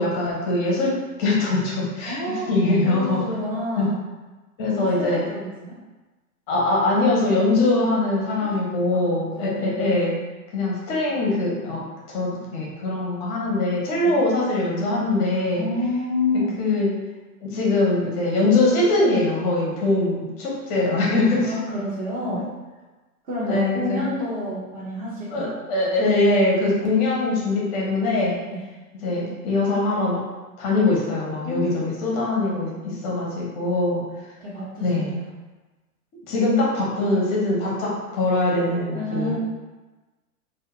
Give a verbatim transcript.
약간 그 예술계도 좀 어 이래요. 그러시구나. 그래서 이제 연주자분도 계세요? 아 아 아니요. 저 연주하는 아 사람이고 그래요? 예예예. 그냥 스트링 그 어 저 예 그런 거 하는데 첼로 네. 사실 연주하는데 예 어. 그 지금 이제 연주 시즌이에요. 거의 봄 축제라 해 아 가지고. 그러세요? 그럼 막 네. 그 공연도 많이 어 하시고. 예예. 그래서 공연 준비 때문에 네. 이제 리허설 하러 막 다니고 있어요. 막 여기저기 쏘다니고 있 있어 가지고 되게 네. 바쁘시겠네요. 지금 딱 바쁜 시즌 바짝 벌어야 되는 그 음.